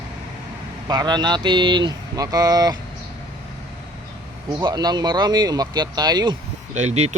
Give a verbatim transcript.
para natin makakuha ng marami. Umakyat tayo dahil dito